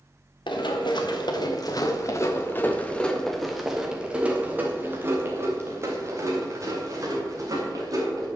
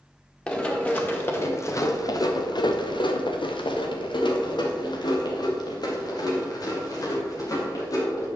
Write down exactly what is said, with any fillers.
(no speech)